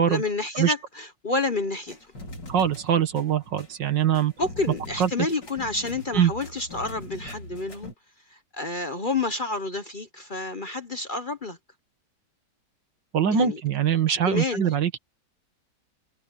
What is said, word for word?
لا برضه من مش ناحيتك ولا من ناحيته. خالص، خالص والله خالص، يعني أنا م ما ممكن احتمال فكّرتش يكون عشان أنت ما إمم. حاولتش تقرّب من حد منهم، آآ هم شعروا ده فيك، فما حدش قرّب لك، والله يعني ممكن، يعني مش ه مش إيمان. هاكدب عليكِ.